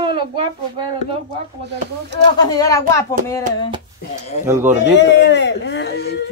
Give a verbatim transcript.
Los guapos, pero dos guapos del grupo. Yo lo considero guapo, mire. El gordito.